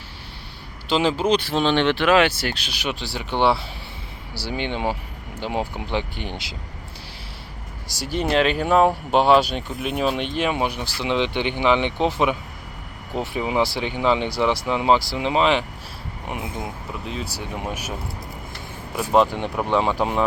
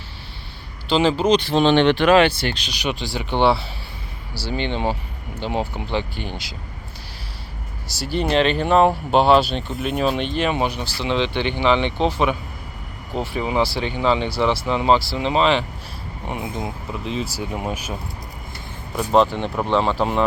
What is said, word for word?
то не бруд, воно не витирається, якщо що, то зеркала замінимо, дамо в комплекті інші. Сидіння оригінал, багажник удлінений є, можна встановити оригінальний кофр. Кофрів у нас оригінальних зараз на Анмаксів немає, вони, думаю, продаються, я думаю, що придбати не проблема. Там на